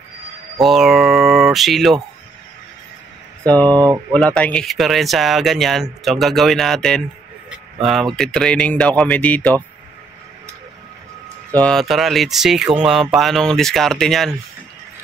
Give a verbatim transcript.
or silo. So wala tayong experience sa ganyan. So ang gagawin natin, uh, magti-training daw kami dito. So tara, let's see kung uh, paano diskarte niyan.